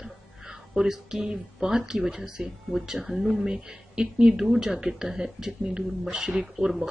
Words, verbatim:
सकता, और इसकी बात की वजह से वो जहन्नुम में इतनी दूर जा गिरता है जितनी दूर मशरिक और